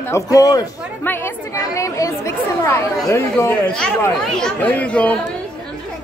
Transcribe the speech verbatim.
Of course. My Instagram name is Vixen Riley. There you go. Yeah, she's right. There you go.